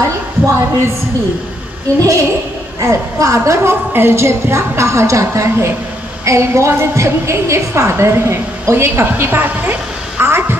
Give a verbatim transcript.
ख्वारिज़मी, इन्हें father of algebra कहा जाता है। एल्गोरिथम के ये फादर हैं। और ये कब की बात है? आठ